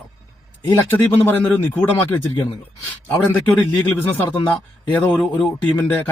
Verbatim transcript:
ഈ ലക്ഷദ്വീപ് എന്ന് പറയുന്ന ഒരു നിഗൂഢമാക്കി വെച്ചിരിക്കുകയാണ് നിങ്ങൾ. അവിടെ എന്തൊക്കെയോ ഒരു ഇല്ലീഗൽ ബിസിനസ് നടത്തുന്ന ഏതോ ഒരു ഒരു ടീമിന്റെ